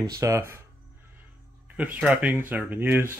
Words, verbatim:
stuff. Grip strappings, never been used.